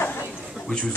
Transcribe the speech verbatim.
which was